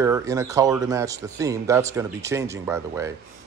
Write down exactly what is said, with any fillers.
in a color to match the theme. That's going to be changing, by the way.